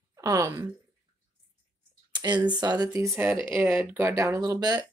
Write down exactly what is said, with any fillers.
Um, and saw that these had, had gone down a little bit.